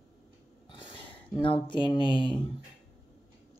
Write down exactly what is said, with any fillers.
no tiene